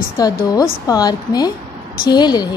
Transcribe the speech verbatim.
उसका दोस्त पार्क में खेल रहे।